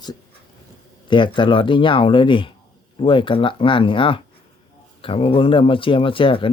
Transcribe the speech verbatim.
แตกตลอดนี่ยาวเลยดิด้วยกันละงานนี่เอ้าขับมาเบิ่งเด้อมาเชียร์มาแชร์กัน